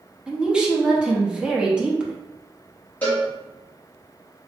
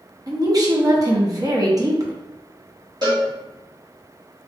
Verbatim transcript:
I knew she loved him very deeply.